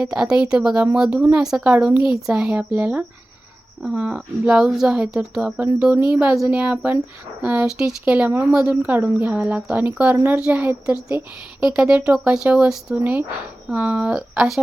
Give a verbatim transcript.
आता इथे बघा मधून असं काढून घ्यायचं आहे आपल्याला. ब्लाऊज जो आहे तर तो आपण दोन्ही बाजूने आपण स्टिच केल्यामुळे मधून काढून घ्यावा लागतो आणि कॉर्नर जे आहेत तर ते एखाद्या टोकाच्या वस्तूने अशा